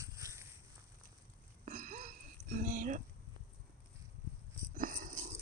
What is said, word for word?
Mira.